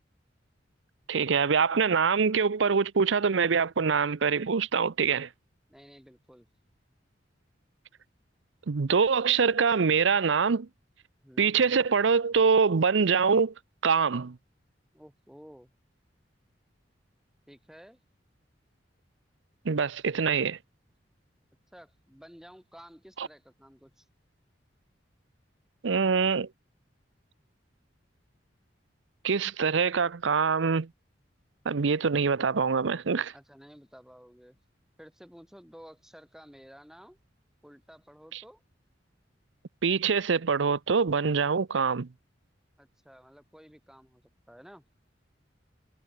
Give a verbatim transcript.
ठीक है, अभी आपने नाम के ऊपर कुछ पूछा तो मैं भी आपको नाम पर ही पूछता हूँ, ठीक है। नहीं नहीं, बिल्कुल। दो अक्षर का मेरा नाम, हम्म। पीछे से पढ़ो तो बन जाऊं काम। ओहो। ठीक है। बस इतना ही है। अच्छा, बन जाऊं काम, किस तरह का काम कुछ? हम्म, किस तरह का काम, अब ये तो नहीं बता पाऊंगा मैं। अच्छा, नहीं बता पाओगे? फिर से पूछो। दो अक्षर का मेरा नाम, उल्टा पढ़ो तो? पीछे से पढ़ो तो बन जाऊं काम। अच्छा, मतलब कोई भी काम हो सकता है ना?